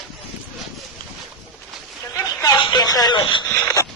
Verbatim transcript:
Dispatch to Saint Louis.